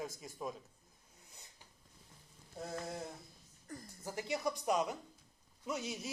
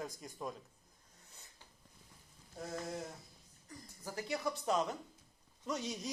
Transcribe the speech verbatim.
столик. За таких обставин, ну і